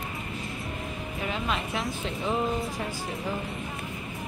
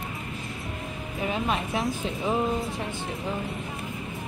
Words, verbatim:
有人买香水哦，香水哦。